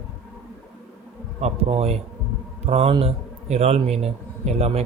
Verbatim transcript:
அப்புறம் ப்ரானு, இறால் மீன் எல்லாமே